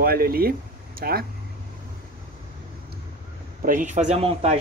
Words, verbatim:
óleo ali, tá? Pra gente fazer a montagem